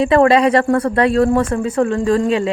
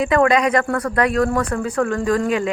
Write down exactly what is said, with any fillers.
तेवढ्या ह्याच्यातनं सुद्धा येऊन मोसंबी सोलून देऊन गेले.